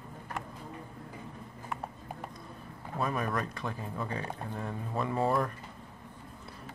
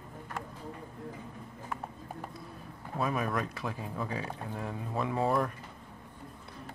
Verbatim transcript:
Why am I right clicking? Okay, and then one more.